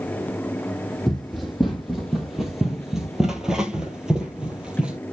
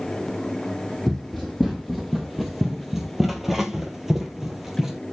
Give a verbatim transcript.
(no speech)